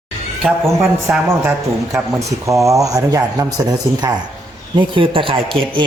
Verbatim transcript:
ครับผมพันสร้างม่องทาตุ่มครับมันสิขออนุญาตนำเสนอสินค้านี่คือตะข่ายเกรด เอ